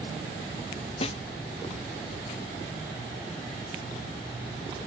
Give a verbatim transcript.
(no speech)